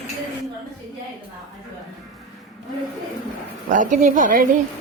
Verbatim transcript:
ബാക്കി നീ പറയടി.